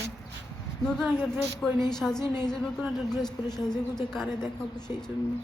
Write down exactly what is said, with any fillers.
নতুন একটা ড্রেস পরে নেই, সাজিয়ে নেই যে নতুন একটা ড্রেস পরে সাজিয়ে গুতে কারে দেখাবো সেই জন্য।